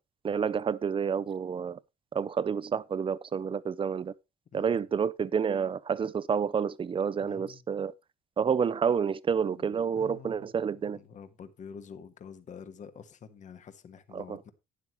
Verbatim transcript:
نلاقي حد زي ابو ابو خطيب صاحبك ده، اقسم بالله في الزمن ده. يا راجل دلوقتي الدنيا حاسسها صعبة خالص في الجواز يعني، بس اهو بنحاول نشتغل وكده وربنا يسهل الدنيا. ربك بيرزق، والجواز ده رزق اصلا يعني. حاسس ان احنا اهو. ضغطنا